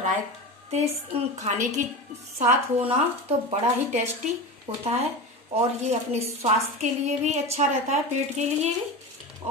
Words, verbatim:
रायते खाने के साथ हो ना तो बड़ा ही टेस्टी होता है और ये अपने स्वास्थ्य के लिए भी अच्छा रहता है, पेट के लिए भी।